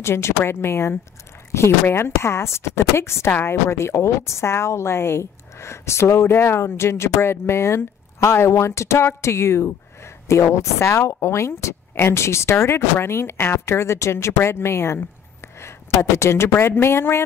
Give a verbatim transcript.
gingerbread man. He ran past the pigsty where the old sow lay. "Slow down, gingerbread man, I want to talk to you." The old sow oinked, and she started running after the gingerbread man. But the gingerbread man ran